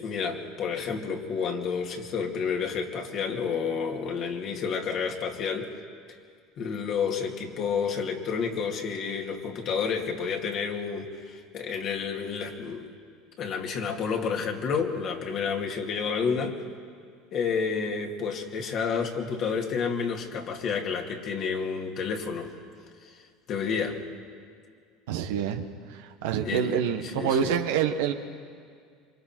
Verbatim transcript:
Mira, por ejemplo, cuando se hizo el primer viaje espacial o en el inicio de la carrera espacial, los equipos electrónicos y los computadores que podía tener un, en el- la, en la misión Apolo, por ejemplo, la primera misión que llegó a la Luna, eh, pues esos computadores tenían menos capacidad que la que tiene un teléfono de hoy día. Así es. Así, el, Y- el, sí, como sí. dicen, el, el